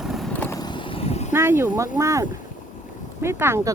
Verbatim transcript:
น่าอยู่มากๆไม่ต่างกับ